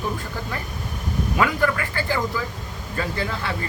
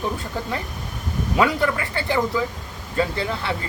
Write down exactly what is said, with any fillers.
करू शकत नाही, म्हणून तर भ्रष्टाचार होतोय. जनतेनं हा